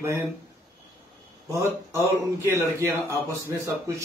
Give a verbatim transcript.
बहन बहुत और उनके लड़कियां आपस में सब कुछ